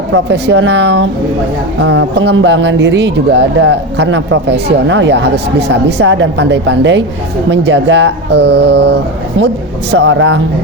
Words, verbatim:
Profesional, uh, pengembangan diri juga ada. Karena profesional ya harus bisa-bisa dan pandai-pandai menjaga uh, mood seorang